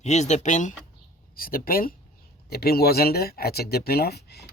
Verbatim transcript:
Here's the pin. See the pin? The pin wasn't there. I took the pin off.